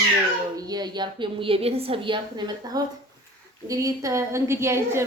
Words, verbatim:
ያልኩ የቤተሰብ እያልኩ ነው የመጣሁት። እንግዲህ እንግዲህ